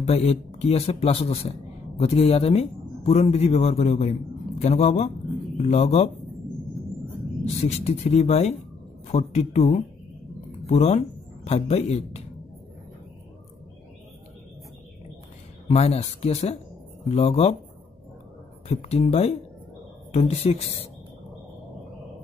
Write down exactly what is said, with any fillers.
by eight কি আছে প্লাসত আছে গতিকে ইয়াত আমি পূরণ বিধি ব্যৱহাৰ কৰিব পাৰিম কেনেকুৱা হ'ব log of sixty-three by forty-two পূরণ five by eight minus কি আছে log of fifteen by twenty-six